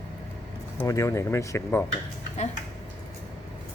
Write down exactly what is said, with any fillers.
โมเดลไหนก็ไม่เขียนบอกนะ